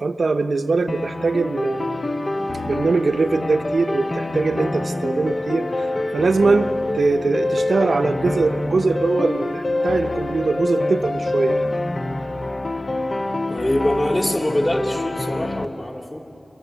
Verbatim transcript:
فانت بالنسبه لك بتحتاج برنامج الريفت ده كتير، وبتحتاج ان انت تستخدمه كتير، فلازم تشتغل على الجزء الجزء اللي هو بتاع الكمبيوتر، الجزء التقني شويه. طيب انا لسه ما بداتش فيه بصراحه وما اعرفوش.